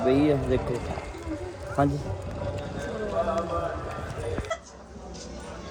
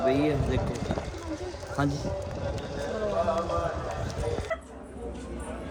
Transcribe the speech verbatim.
ਬਈ ਆ ਦੇਖੋ ਹਾਂਜੀ